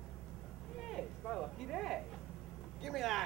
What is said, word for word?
Yeah, it's my lucky day. Give me that.